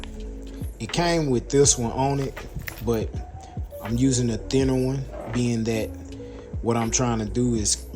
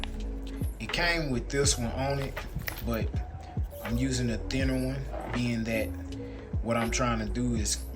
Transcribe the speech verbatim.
It came with this one on it, but I'm using a thinner one, being that what I'm trying to do is